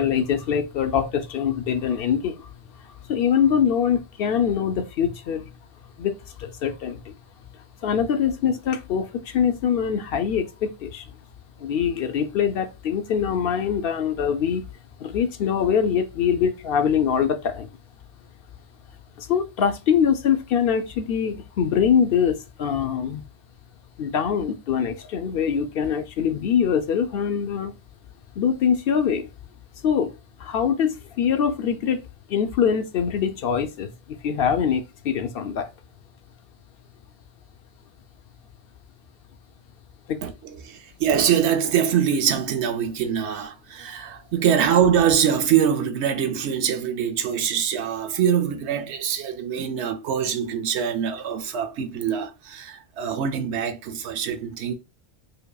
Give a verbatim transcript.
like just like uh, Doctor Strange did in Endgame. So even though no one can know the future with st- certainty, so another reason is that perfectionism and high expectations. We replay that things in our mind and uh, we reach nowhere yet we'll be traveling all the time. So trusting yourself can actually bring this um, down to an extent where you can actually be yourself and uh, do things your way. So how does fear of regret influence everyday choices? If you have any experience on that, like, Yeah, so that's definitely something that we can uh, look at. How does uh, fear of regret influence everyday choices? Uh, fear of regret is uh, the main uh, cause and concern of uh, people uh, uh, holding back for certain things.